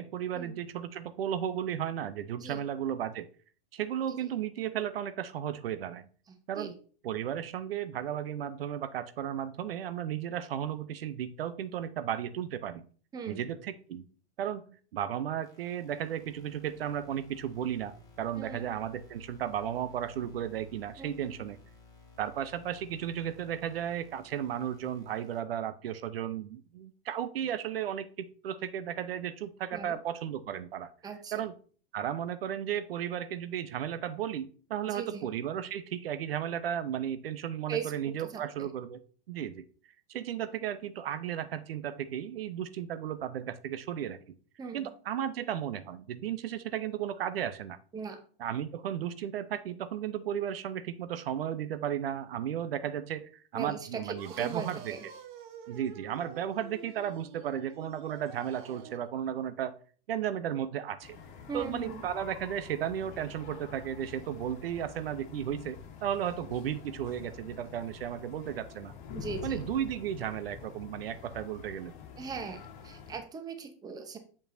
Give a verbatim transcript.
পরিবারের হুম। যে ছোট, ছোট কলহগুলি হয় না? যে ঝুট জি। ঝামেলাগুলো বাজে, সেগুলোও জি। কিন্তু মিটিয়ে ফেলাটা অনেকটা সহজ হয়ে দাঁড়ায়। কারণ জি। পরিবারের সঙ্গে ভাগাভাগির মাধ্যমে বা কাজ করার মাধ্যমে আমরা নিজেরা সহানুভূতিশীল দিকটাও কিন্তু অনেকটা বাড়িয়ে তুলতে পারি। হুম। নিজেদের থেকেই। কারণ বাবা-মাকে দেখা যায় কিছু, কিছু ক্ষেত্রে আমরা অনেক কিছু বলি না। কারণ দেখা হুম। যায় আমাদের টেনশনটা বাবা-মাও করা শুরু করে দেয় কিনা হুম। সেই টেনশনে। তার পাশাপাশি কিছু, কিছু ক্ষেত্রে দেখা যায় কাছের মানুষজন, ভাই-ব্রাদার, আত্মীয়স্বজন উম কাউকেই আসলে অনেক ক্ষেত্র থেকে দেখা যায় যে চুপ থাকাটা হুম। পছন্দ করেন তারা। আচ্ছা। কারণ তারা মনে করেন যে পরিবারকে যদি এই ঝামেলাটা বলি, তাহলে জি, হয়তো জি। পরিবারও সেই ঠিক একই ঝামেলাটা মানি টেনশন মনে ফেস করে করতে নিজেও করা থাকবে। শুরু করবে। জি, জি। সেই চিন্তা থেকে আরকি একটু আগলে রাখার চিন্তা থেকেই এই দুশ্চিন্তাগুলো তাদের কাছ থেকে সরিয়ে রাখি। হুম। কিন্তু আমার যেটা মনে হয় যে দিন শেষে সেটা কিন্তু কোন কাজে আসে না। না। আমি যখন দুশ্চিন্তায় থাকি তখন কিন্তু পরিবারের সঙ্গে ঠিকমতো সময়ও দিতে পারি না। আমিও দেখা যাচ্ছে আমার মগজটা মানি খিটখিটে হয়ে ব্যবহার থাকে। দেখে জি, জি। আমার ব্যবহার দেখেই তারা বুঝতে পারে যে কোন না কোন একটা ঝামেলা চলছে বা কোন না কোন একটা গ্যাঞ্জাম এটার মধ্যে আছে। তো হুম, মানি হুম। তারা দেখা যায় সেটা নিয়েও টেনশন করতে থাকে যে সে তো বলতেই আসে না যে কি হইছে। তাহলে হয়তো গভীর কিছু হয়ে গেছে যেটার কারণে সে আমাকে বলতে চাচ্ছে না। জি, জি। মানে দুই দিকেই ঝামেলা একরকম মানে এক কথায় বলতে গেলে। হ্যাঁ, একদমই ঠিক বলেছেন।